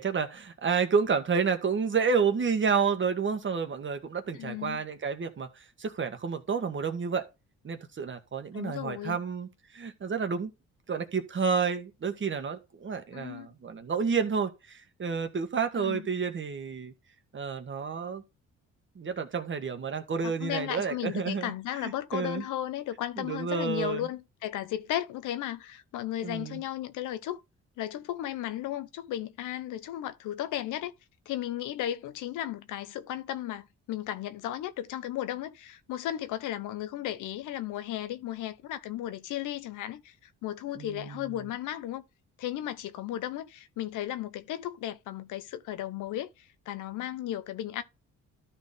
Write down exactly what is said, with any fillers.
Chắc là ai cũng cảm thấy nà cũng dễ ốm như nhau rồi, đúng không? Xong rồi mọi người cũng đã từng trải Ừm. qua những cái việc mà sức khỏe nó không được tốt vào mùa đông như vậy, nên thực sự nà có những cái Đúng lời hỏi rồi. thăm nó rất là đúng, gọi nà, kịp thời, đôi khi là nó cũng lại là, Ừm. gọi là, ngẫu nhiên thôi, ờ, tự phát thôi. Ừm. Tuy nhiên thì, ờ, nó nhất là trong thời điểm mà đang cô Nó đơn cũng như đem này lại nữa cho lại mình được cái cảm giác là bớt cô đơn ừ, hơn ấy, được quan tâm đúng hơn rất là nhiều rồi. luôn. Kể cả dịp Tết cũng thế mà, mọi người dành cho Ừm. nhau những cái lời chúc, lời chúc phúc may mắn, đúng không? Chúc bình an rồi chúc mọi thứ tốt đẹp nhất ấy. Thì mình nghĩ đấy cũng chính là một cái sự quan tâm mà mình cảm nhận rõ nhất được trong cái mùa đông ấy. Mùa xuân thì có thể là mọi người không để ý, hay là mùa hè đi, mùa hè cũng là cái mùa để chia ly chẳng hạn ấy. Mùa thu thì lại hơi buồn Ừm. man mác, đúng không? Thế nhưng mà chỉ có mùa đông ấy, mình thấy là một cái kết thúc đẹp và một cái sự khởi đầu mới ấy, và nó mang nhiều cái bình an.